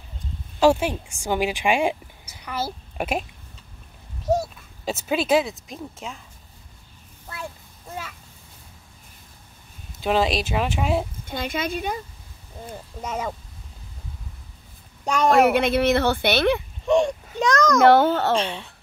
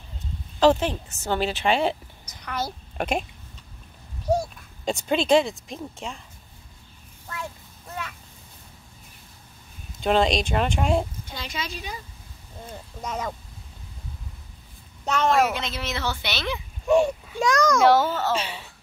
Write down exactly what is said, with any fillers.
Oh, thanks. Want me to try it? Try. Okay. Pink. It's pretty good. It's pink, yeah. Like that. Do you want to let Adriana try it? Can I try, Judah? Mm, no. No. Oh, you're going to give me the whole thing? No. No? Oh.